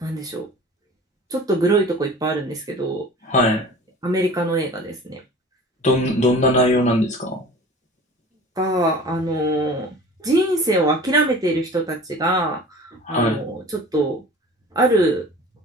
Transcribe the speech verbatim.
なんでしょう。ちょっとグロいとこいっぱいあるんですけど、はい。アメリカの映画ですね。どん、どんな内容なんですか？が、あの、人生を諦めている人たちが、あはい。の、ちょっと、ある